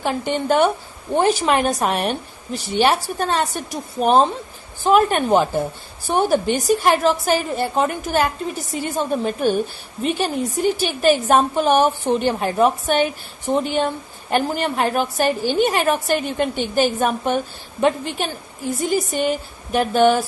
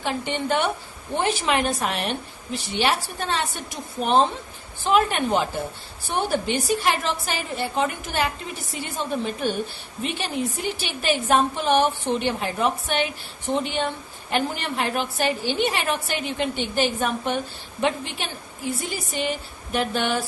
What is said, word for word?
contain the OH minus ion which reacts with an acid to form salt and water. So the basic hydroxide, according to the activity series of the metal, we can easily take the example of sodium hydroxide, sodium, aluminum hydroxide, any hydroxide you can take the example, but we can easily say that the